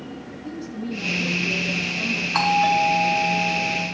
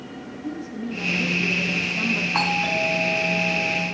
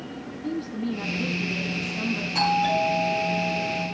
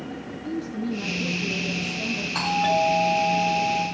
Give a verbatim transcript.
It used to be my neighbor, somebody.